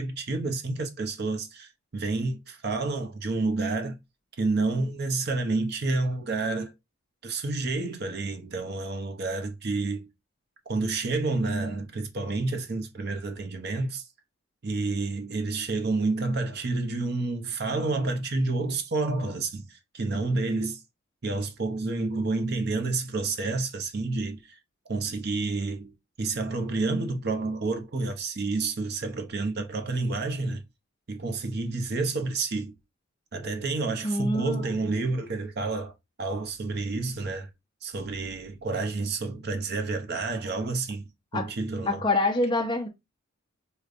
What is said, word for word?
perspectiva, assim, que as pessoas vêm, falam de um lugar que não necessariamente é um lugar do sujeito ali, então é um lugar de quando chegam, na, principalmente assim nos primeiros atendimentos, e eles chegam muito a partir de um, falam a partir de outros corpos, assim, que não deles. E aos poucos eu vou entendendo esse processo, assim, de conseguir ir se apropriando do próprio corpo, e se isso se apropriando da própria linguagem, né? E conseguir dizer sobre si. Até tem, eu acho que Foucault tem Hum, um livro que ele fala algo sobre isso, né? Sobre coragem para dizer a verdade, algo assim, o a, título, a não. coragem da verdade.